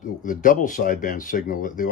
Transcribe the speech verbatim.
the, the double sideband signal, the